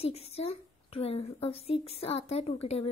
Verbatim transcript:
Six जा twelve. अब six आता है टू के टेबल